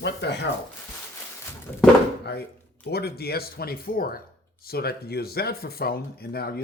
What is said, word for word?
what the hell? I ordered the S twenty-four so that I could use that for phone, and now use